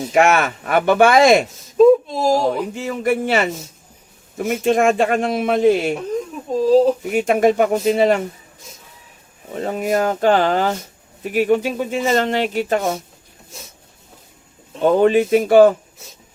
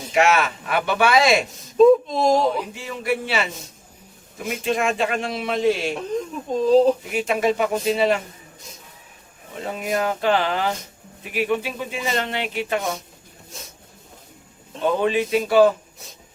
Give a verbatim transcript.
ka. Ah, babae. Opo. Oh, hindi yung ganyan. Tumitirada ka ng mali eh. Opo. Sige, tanggal pa, kunti na lang. Walang iya ka ha. Sige, kunting-kunti na lang nakikita ko. O, ulitin ko.